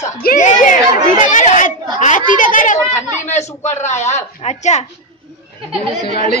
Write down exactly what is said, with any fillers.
ये सीधा करो, हाथ सीधा करो। ठंडी में सूखड़ रहा यार। अच्छा